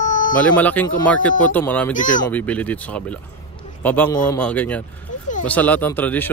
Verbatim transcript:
Bali malaking market po to, marami din kayo mabibili dito sa kabila. Pabango, mga ganyan. Basta lahat ng tradition